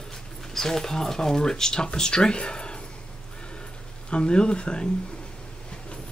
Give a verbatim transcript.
It's all part of our rich tapestry. And the other thing